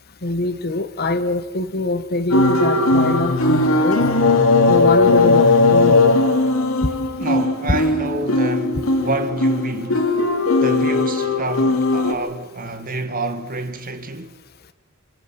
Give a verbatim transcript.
Me too. I was thinking of heading to that final festival, the one in October. Oh, I know the one you mean. The views from up uh, there are breathtaking.